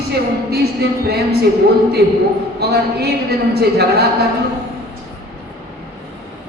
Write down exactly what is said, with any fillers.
से उनतीस दिन प्रेम से बोलते हो मगर एक दिन उनसे झगड़ा कर लो,